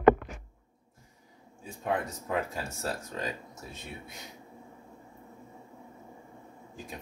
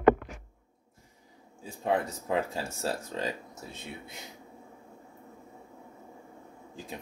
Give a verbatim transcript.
This part, this part kind of sucks, right? Because you, you can